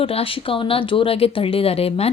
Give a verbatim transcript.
ರಾಶಿಕಾವನ್ನ ಜೋರಾಗಿ ತಳ್ಳಿದ್ದಾರೆ. ಮ್ಯಾನ್